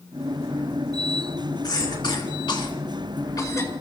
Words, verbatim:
(no speech)